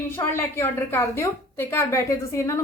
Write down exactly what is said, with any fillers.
screenshot ਲੈ ਕੇ order ਕਰ ਦਿਓ ਤੇ ਘਰ ਬੈਠੇ ਤੁਸੀਂ ਇਹਨਾਂ ਨੂੰ